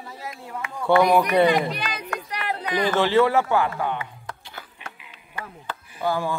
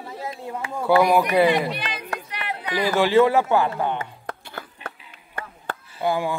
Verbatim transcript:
Como que le dolió la pata. Vamos.